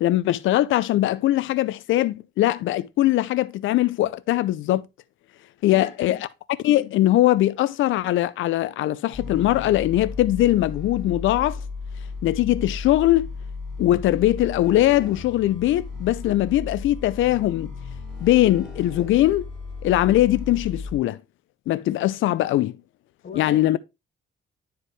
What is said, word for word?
لما اشتغلت عشان بقى كل حاجة بحساب، لا بقت كل حاجة بتتعمل في وقتها بالظبط. هي حكي ان هو بيأثر على على على صحة المرأة، لان هي بتبذل مجهود مضاعف نتيجة الشغل وتربية الاولاد وشغل البيت. بس لما بيبقى فيه تفاهم بين الزوجين العملية دي بتمشي بسهولة، ما بتبقاش صعبة قوي. يعني لما